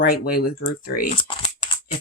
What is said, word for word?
right way with group three. If